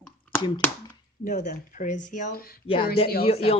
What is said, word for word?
Jim Tech. No, the Perizio. Yeah, that, you, you